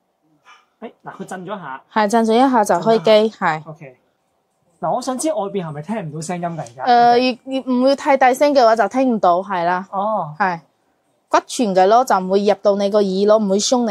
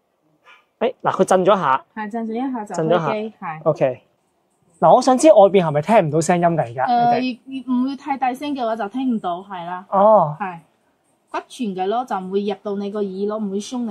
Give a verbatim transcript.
誒，嗱，佢震咗下，係震咗一下就開機，係。OK。嗱，我想知外邊係咪聽唔到聲音嚟㗎？誒，唔會太大聲嘅話就聽唔到，係啦。哦，係骨傳嘅咯，就唔會入到你個耳咯，唔會傷你。